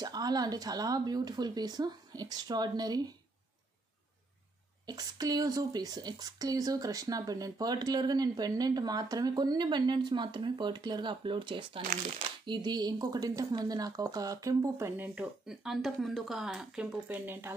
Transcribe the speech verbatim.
చాలా అంటే చాలా beautiful piece, extraordinary exclusive piece, exclusive Krishna pendant. పర్టికులర్గా నేను పెండెంట్ మాత్రమే, కొన్ని పెండెంట్స్ మాత్రమే పర్టికులర్గా అప్లోడ్ చేస్తానండి. ఇది ఇంకొకటి ఇంతకుముందు నాకు ఒక కెంపు పెండెంట్, అంతకుముందు ఒక కెంపు పెండెంట్,